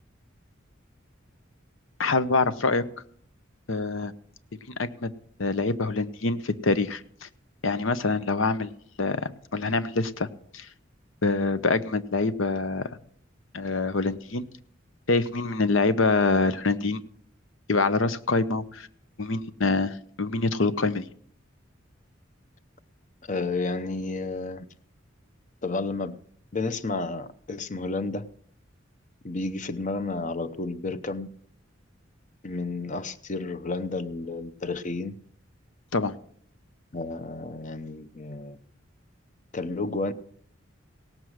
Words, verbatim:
حابب أعرف رأيك آه، في مين أجمد لعيبة هولنديين في التاريخ. يعني مثلا لو هعمل آه، ولا هنعمل لستة ب- بأجمد لعيبة آه، هولنديين. شايف مين من اللعيبة الهولنديين يبقى على رأس القايمة، ومين آه، ومين يدخل القايمة دي؟ آه يعني آه طبعا لما بنسمع اسم هولندا بيجي في دماغنا على طول بيركامب من أساطير هولندا التاريخيين. طبعا. آه يعني آه كان له جوان